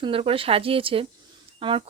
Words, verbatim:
সুন্দর করে সাজিয়েছে। আমার